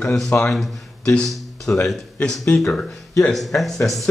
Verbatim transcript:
can find this plate is bigger. Yes, that's the